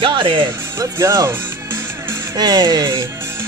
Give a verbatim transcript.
Got it! Let's go! Hey!